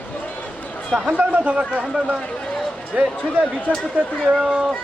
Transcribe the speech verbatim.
자, 한 발만 더 갈까요? 한 발만. 네, 최대한 밀착 부탁드려요.